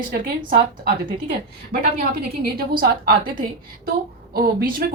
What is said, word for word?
करके साथ आते थे, ठीक है। बट आप यहाँ पे देखेंगे जब वो साथ आते थे तो बीच में